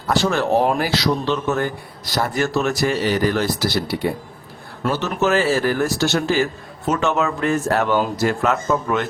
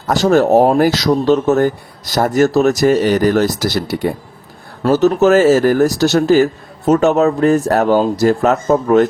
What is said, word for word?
আসলে অনেক সুন্দর করে সাজিয়ে তুলেছে এই রেলওয়ে স্টেশনটিকে। নতুন করে এই রেলওয়ে স্টেশনটির ফুট ওভার ব্রিজ এবং যে প্ল্যাটফর্ম রয়েছে